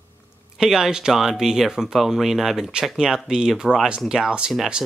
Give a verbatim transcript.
Hey guys, John V here from Phone Arena. I've been checking out the Verizon Galaxy Nexus